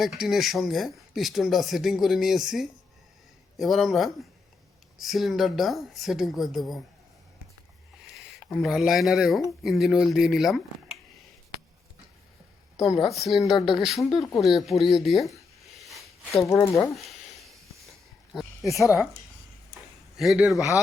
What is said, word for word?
টিনের সঙ্গে পিস্টনটা সেটিং করে নিয়েছি। এবার আমরা সিলিন্ডারটা সেটিং করে দেব। আমরা লাইনারেও ইঞ্জিন অয়েল দিয়ে নিলাম। তো আমরা সিলিন্ডারটাকে সুন্দর করে পরিয়ে দিয়ে তারপর আমরা এছাড়া হেডের ভাঁজ